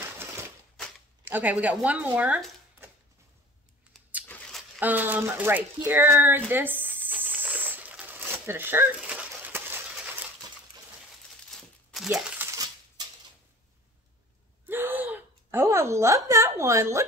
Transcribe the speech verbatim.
Okay, we got one more. Um, right here, this, is it a shirt? Yes. Oh, I love that one. Look